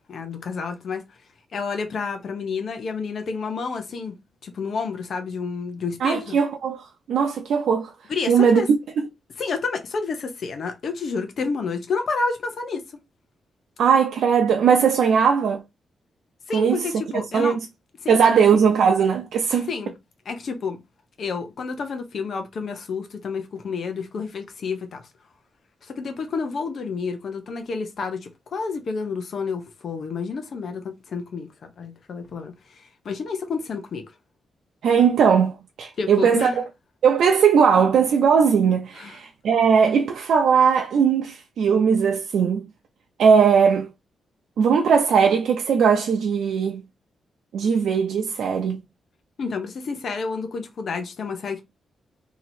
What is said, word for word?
é, do casal e tudo mais, ela olha pra, pra menina e a menina tem uma mão assim, tipo no ombro, sabe, de um, de um espírito. Ai, que horror. Nossa, que horror. Guria, só de ver... Sim, eu também. Só de ver essa cena, eu te juro que teve uma noite que eu não parava de pensar nisso. Ai, credo. Mas você sonhava? Sim, porque, tipo, eu não... Pesadelos, no caso, né? Porque... Sim, é que, tipo, eu, quando eu tô vendo filme, é óbvio que eu me assusto e também fico com medo e fico reflexiva e tal. Só que depois, quando eu vou dormir, quando eu tô naquele estado, tipo, quase pegando no sono, eu vou. Imagina essa merda acontecendo comigo, sabe? Ai, eu falei palavrão. Imagina isso acontecendo comigo. É, então. Tipo... Eu, penso, eu penso igual, eu penso igualzinha. É, e por falar em filmes, assim, é, vamos pra série. O que, que você gosta de, de ver de série? Então, pra ser sincera, eu ando com dificuldade de ter uma série